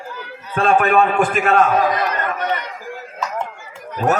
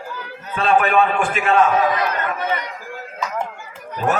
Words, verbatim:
चला पैलवान कुस्ती करा.